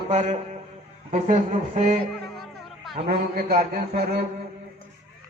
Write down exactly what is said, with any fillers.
पर विशेष रूप से हम लोगों के गार्जियन स्वरूप